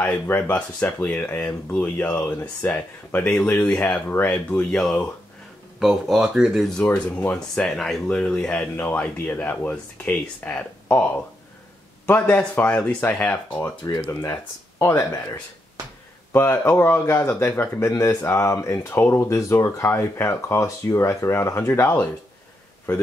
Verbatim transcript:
I red buster separately and blue and yellow in a set, but they literally have red, blue, yellow, both all three of their Zords in one set, and I literally had no idea that was the case at all. But that's fine, at least I have all three of them. That's all that matters. But overall, guys, I'll definitely recommend this. Um, in total, this Zord Kai pack costs you like around a hundred dollars.